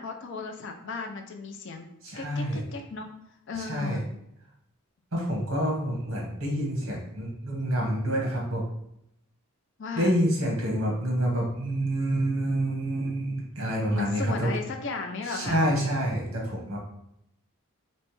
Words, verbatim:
เพราะโทรศัพท์บ้านมันจะมีเสียงใช่แก๊กๆๆๆเนาะเอใช่อแล้วผมก็เหมือนได้ยินเสียงงึมงำด้วยนะครับผมว่าได้ยินเสียงถึงแบบงึมงำแบบอืมอะไรประเหมือนสมาณนี้ครับแล้ววดอะไรสักอย่างนี้เหรอคะใช่ใช่แต่ผมแบบ